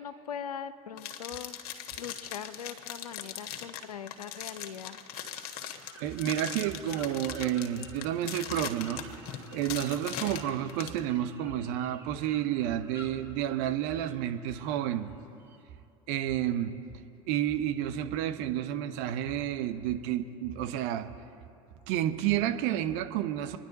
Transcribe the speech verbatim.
no pueda de pronto luchar de otra manera contra esa realidad. Eh, mira que como eh, yo también soy profe, ¿no? Eh, nosotros como profes pues tenemos como esa posibilidad de, de hablarle a las mentes jóvenes. Eh, y, y yo siempre defiendo ese mensaje de, de que, o sea, quien quiera que venga con una